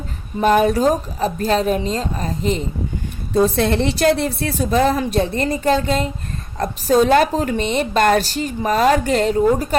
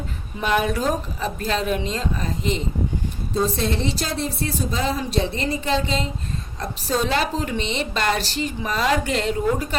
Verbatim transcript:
मालढोक अभयारण्य आहे। तो सहलीच्या दिवसी सुबह हम जल्दी निकल गए। अब सोलापुर में बार्शी मार्ग है, रोड का